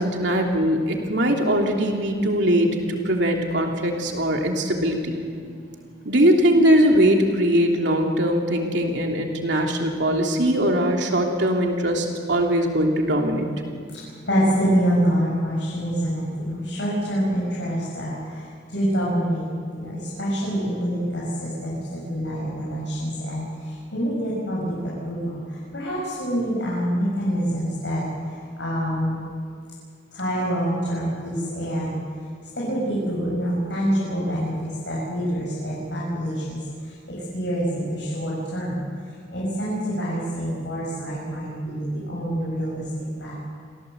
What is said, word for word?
undeniable, it might already be too late to prevent conflicts or instability. Do you think there's a way to create long term thinking in international policy, or are short term interests always going to dominate? That's the million dollar question, isn't it? You know, short-term interests uh, do dominate, you know, especially in political systems that rely on elections and immediate public approval. Perhaps we need um, mechanisms that um, tie long-term peace and stability to, you know, tangible benefits that leaders and populations experience in the short term. Incentivizing foresight might be the only realistic path.